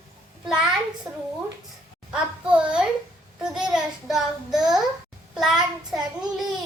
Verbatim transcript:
plant's roots upward to the rest of the plants and leaves.